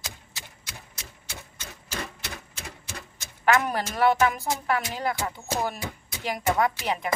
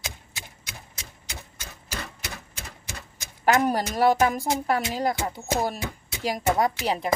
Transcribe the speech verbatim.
ตำเหมือนเราตำส้มตำนี่แหละค่ะทุกคนเพียงแต่ว่าเปลี่ยนจาก